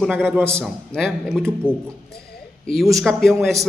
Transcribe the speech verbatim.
na graduação, né? É muito pouco. E uso capião extra